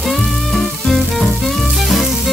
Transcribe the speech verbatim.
(no speech)